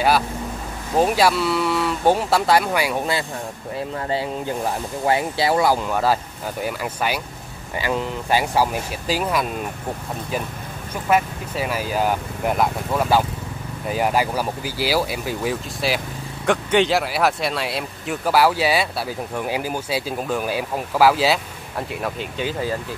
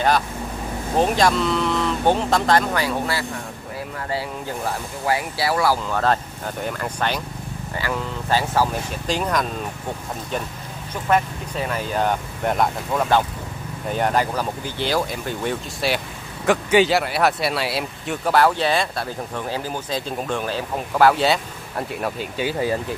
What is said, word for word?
À, bốn bốn tám tám Hoàng Hữu Nam. À, tụi em đang dừng lại một cái quán cháo lòng ở đây. À, tụi em ăn sáng. Ăn sáng xong em sẽ tiến hành cuộc hành trình xuất phát chiếc xe này à, về lại thành phố Lâm Đồng. Thì à, đây cũng là một cái video em review chiếc xe cực kỳ giá rẻ ha. Xe này em chưa có báo giá, tại vì thường thường em đi mua xe trên con đường là em không có báo giá. Anh chị nào thiện chí thì anh chị